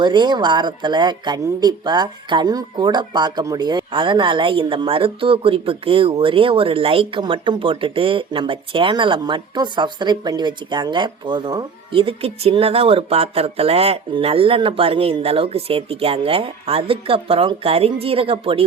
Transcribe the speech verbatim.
ஒரே வாரத்துல கண்டிப்பா கண் கூட பார்க்க முடியும். அதனால இந்த மருத்துவ குறிப்புக்கு ஒரே ஒரு லைக் மட்டும் போட்டுட்டு நம்ம சேனலை மட்டும் சப்ஸ்கிரைப் பண்ணி வச்சுக்காங்க போதும். இதுக்கு சின்னதா ஒரு பாத்திரத்துல நல்லெண்ணெய் பாருங்க இந்த அளவுக்கு சேர்த்திக்காங்க. அதுக்கப்புறம் கரிஞ்சீரக பொடி